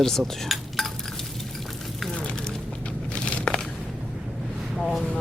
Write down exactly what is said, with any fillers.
satıyor.